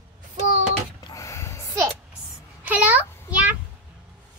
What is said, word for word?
four, six. Hello? Yeah.